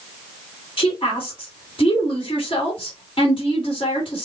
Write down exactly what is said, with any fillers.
She asks, "Do you lose yourselves, and do you desire to